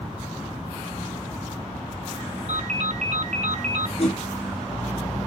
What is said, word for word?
(no speech)